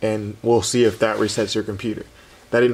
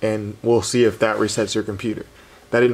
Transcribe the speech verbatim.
and we'll see if that resets your computer. That